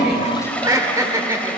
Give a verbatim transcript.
(no speech)